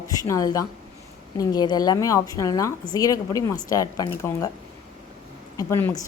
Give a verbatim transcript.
Optional தான். நீங்கள் இது எல்லாமே ஆப்ஷனல் தான். சீரகப்பொடி மஸ்ட் ஆட் பண்ணிக்கோங்க. இப்போ நமக்கு